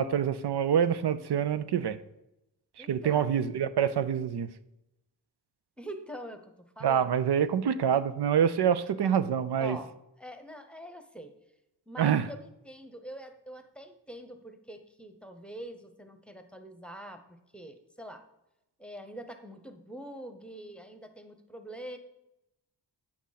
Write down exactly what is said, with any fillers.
A atualização ou é no final desse ano ou ano que vem. Acho que ele tem um Então, aviso, ele aparece um avisozinho assim. então é o que eu tô Ah, falando. mas aí é complicado. Não, eu sei, eu acho que você tem razão, mas. Ó, é, não, é, eu sei. Mas eu entendo, eu, eu até entendo por que que talvez você não queira atualizar, porque, sei lá, é, ainda tá com muito bug, ainda tem muito problema.